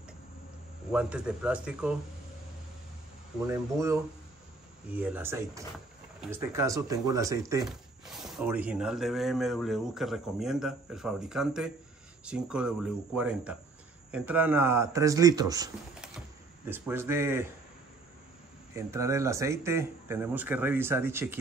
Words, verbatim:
guantes de plástico, un embudo y el aceite. En este caso tengo el aceite original de B M W que recomienda el fabricante, cinco W cuarenta. Entran a tres litros. Después de entrar el aceite tenemos que revisar y chequear